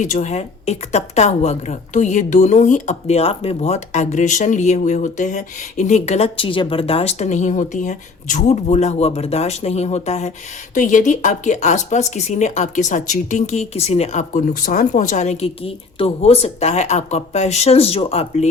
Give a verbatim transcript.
जो है एक तपता हुआ ग्रह, तो ये दोनों ही अपने आप में बहुत एग्रेशन लिए हुए होते हैं। इन्हें गलत चीज़ें बर्दाश्त नहीं होती हैं, झूठ बोला हुआ बर्दाश्त नहीं होता है। तो यदि आपके आसपास किसी ने आपके साथ चीटिंग की, किसी ने आपको नुकसान पहुंचाने की की तो हो सकता है आपका पैशंस जो आप ले